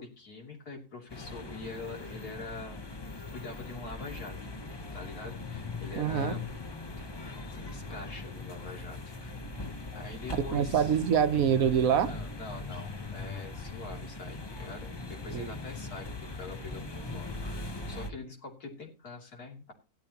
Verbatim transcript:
de química e professor, e ela, ele era, cuidava de um lava-jato, tá ligado? Ele era uhum. descaixa do lava-jato. Aí depois... Você começou a desviar dinheiro de lá? Não, não, não. É suave isso aí, cara. Depois ele até sai, porque ela briga com o dono. Só que ele descobre que ele tem câncer, né?